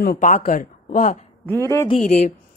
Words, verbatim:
पाकर वह धीरे धीरे